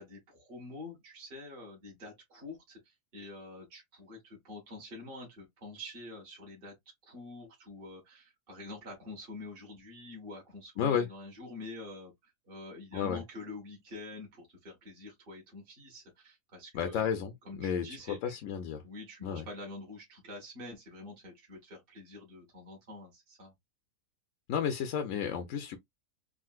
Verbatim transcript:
des promos, tu sais, heu, des dates courtes et heu, tu pourrais te potentiellement, hein, te pencher, heu, sur les dates courtes ou, heu, par exemple à consommer aujourd'hui ou à Ouais, consommer ouais. dans un jour, mais heu heu, Ouais, idéalement ouais. que le week-end pour te faire plaisir toi et ton fils. Parce que, Bah, tu as raison, comme tu le mais dis, tu crois c'est pas tu si bien dire. oui, tu Ouais, manges ouais. pas de la viande rouge toute la semaine, c'est vraiment tu tu veux te faire plaisir de temps en temps, hein, c'est ça? Non, mais c'est ça, mais en plus tu